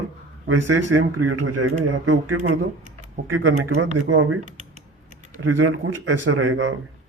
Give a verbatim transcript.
वैसे ही same create हो जाएगा। यहाँ पे ओके कर दो। ओके करने के बाद देखो अभी रिजल्ट कुछ ऐसा रहेगा। अभी